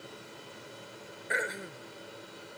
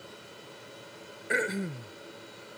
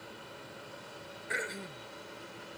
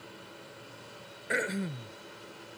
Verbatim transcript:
(no speech)